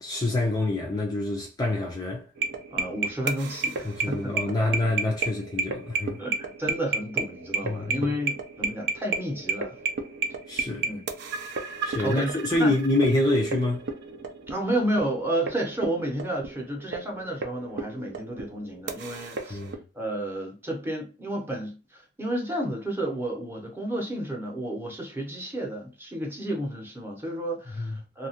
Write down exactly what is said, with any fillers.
十三公里啊，那就是半个小时。啊，五十分钟起。哦，那那那确实挺久的。真的很堵，你知道吗？因为怎么讲，太密集了。是。嗯。是。OK， 所以所以你你每天都得去吗？啊，没有没有，呃，对，是我每天都要去。就之前上班的时候呢，我还是每天都得通勤的，因为，嗯、呃，这边因为本因为是这样子，就是我我的工作性质呢，我我是学机械的，是一个机械工程师嘛，所以说，呃。